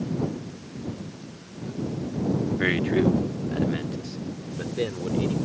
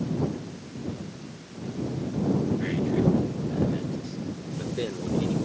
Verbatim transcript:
Very true. Adamantist. But then would any